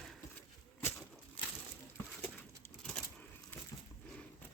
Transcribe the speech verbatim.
(no speech)